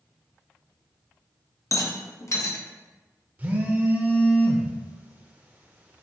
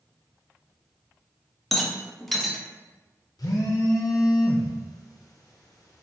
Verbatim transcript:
(no speech)